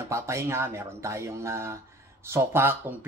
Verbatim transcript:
napapahinga, meron tayong uh, sofa kung